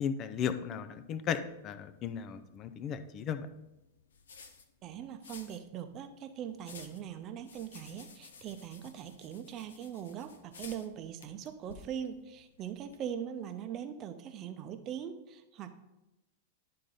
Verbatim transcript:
phim tài liệu nào đáng tin cậy và phim nào chỉ mang tính giải trí thôi bạn? Để mà phân biệt được á, cái phim tài liệu nào nó đáng tin cậy á, thì bạn có thể kiểm tra cái nguồn gốc và cái đơn vị sản xuất của phim. Những cái phim á, mà nó đến từ các hãng nổi tiếng hoặc